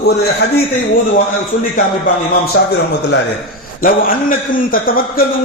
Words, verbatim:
ஒரு ஹதீஸை ஓதுவா சொல்லி காமிப்பாங்க இமாம் ஷாஃபி ரஹ்மத்துல்லாஹி அலைஹி. லவ் அன்னக்கும் ததவக்கலு